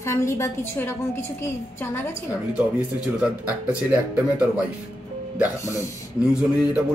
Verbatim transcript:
Family বা কিছু এরকম কিছু কি জানা গেছিল? ফ্যামিলি তো অবভিয়াসলি ছিল, তার একটা ছেলে একটা মেয়ে তার ওয়াইফ, দেখা মানে নিউজ অনুযায়ী যেটা